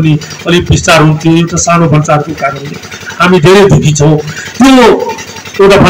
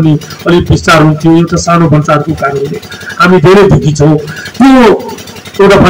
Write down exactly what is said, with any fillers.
पनि अलि विस्तार हुन्थ्यो एउटा सानो भन्सारको कारणले हामी धेरै दुखी छौं त्यो एउटा